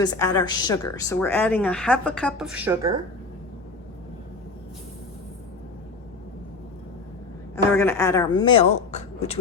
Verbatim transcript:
is add our sugar. So we're adding a half a cup of sugar. And then we're gonna add our milk, which we